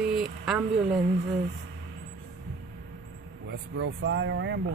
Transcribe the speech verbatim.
The ambulances. Westboro Fire Ambulance.